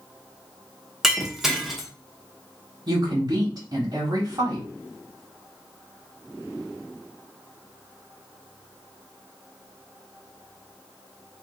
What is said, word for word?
You can beat in every fight.